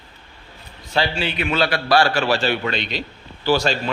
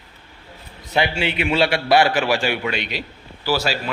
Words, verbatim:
સાહેબને કે મુલાકાત બહાર કરવા જવી પડે કે તો સાહેબ